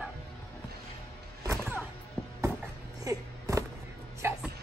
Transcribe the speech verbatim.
Yes.